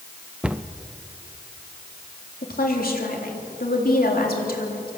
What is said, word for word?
The pleasure striving, the libido as we term it,